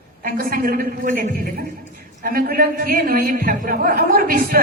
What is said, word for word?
तांको संगे गोटे पुओटे थिले ना आमे कहलो किए न ये ठाकुर हमर विश्वास